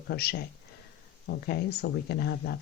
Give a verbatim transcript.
crochet. Okay, so we can have that